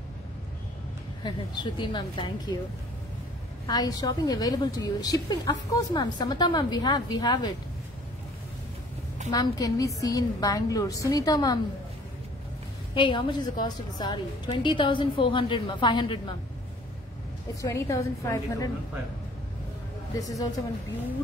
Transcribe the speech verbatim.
Shruti ma'am, thank you. Hi, is shopping available to you? Shipping, of course ma'am. Samatha ma'am, we have, we have it. Ma'am, can we see in Bangalore? Sunita ma'am. Hey, how much is the cost of the sari? twenty thousand four hundred, five hundred ma'am. It's twenty thousand five hundred. This is also one beautiful.